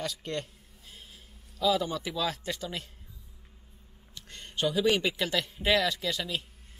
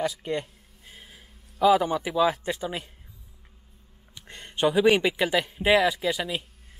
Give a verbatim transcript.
äsken automaattivaihteisto, niin se on hyvin pitkälti D S G:ssä niin